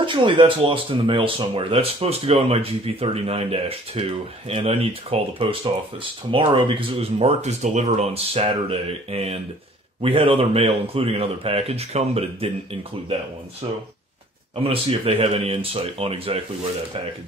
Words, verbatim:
Fortunately, that's lost in the mail somewhere. That's supposed to go in my G P thirty-nine dash two, and I need to call the post office tomorrow because it was marked as delivered on Saturday, and we had other mail, including another package, come, but it didn't include that one. So I'm going to see if they have any insight on exactly where that package is.